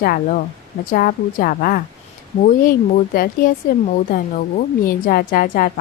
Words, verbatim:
ကြလုံးမကြားဘူးကြပါမိုးရိပ်မိုးသက်လျှက်စစ်မိုးတန်တို့ကိုမြင်ကြကြားကြ